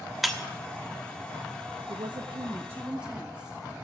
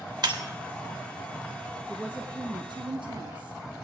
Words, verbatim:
It was a pain too intense.